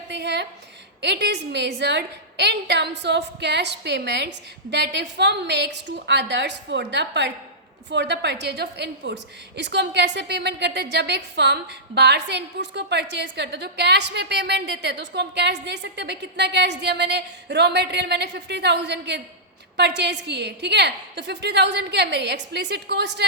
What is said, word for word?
हैं. It is measured in terms of cash payments that a firm makes to others for the per for the purchase of inputs. इसको हम कैसे payment करते हैं? जब एक फर्म बाहर से इनपुट्स को परचेज करता है जो कैश में पेमेंट देते हैं तो उसको हम कैश दे सकते हैं. भाई कितना कैश दिया मैंने? रॉ मटेरियल मैंने फिफ्टी थाउजेंड के परचेज किए, ठीक है, तो फिफ्टी थाउजेंड क्या मेरी एक्सप्लिसिट कॉस्ट है.